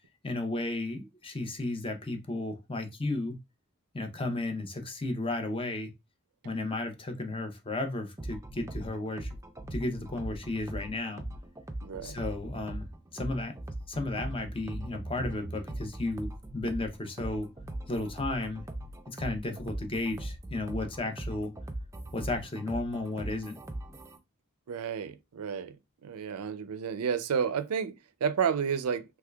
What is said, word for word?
In a way, she sees that people like you, you know, come in and succeed right away when it might have taken her forever to get to her where she, to get to the point where she is right now. Right. So um, some of that, some of that might be, you know, part of it, but because you've been there for so little time, it's kind of difficult to gauge, you know, what's actual, what's actually normal and what isn't. Right, right. Oh yeah, one hundred percent. Yeah, so I think that probably is like